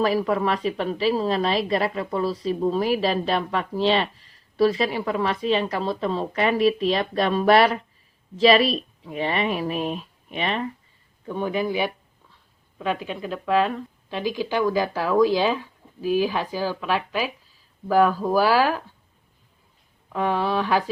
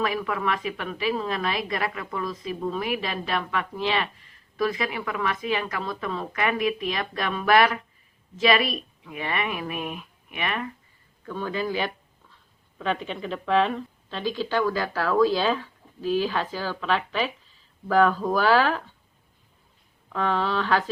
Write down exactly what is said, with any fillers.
Informasi penting mengenai gerak revolusi bumi dan dampaknya. Tuliskan informasi yang kamu temukan di tiap gambar jari. Ya, ini ya. Kemudian lihat, perhatikan ke depan. Tadi kita udah tahu ya di hasil praktek bahwa uh, hasil